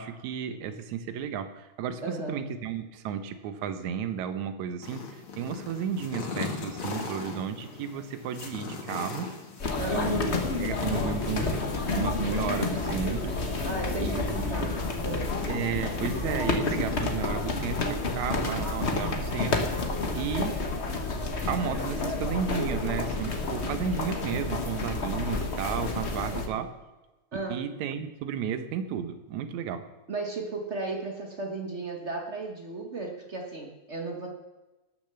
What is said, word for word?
que essa sim seria legal. Agora se você também Aham. quiser uma opção tipo fazenda, alguma coisa assim, tem umas fazendinhas perto, assim, em Belo Horizonte que você pode ir de carro, hã, pegar umas meia horas, assim, e é, pois é, e pegar umas meia horas no centro, ir de carro, passar uma meia hora no centro e almoça nessas fazendinhas, né, assim, tipo, fazendinhas mesmo, com os laguinhos e tal, com as vacas lá, e Hã. tem sobremesa, tem tudo, muito legal. Mas, tipo, pra ir pra essas fazendinhas dá pra ir de Uber? Porque, assim, eu não vou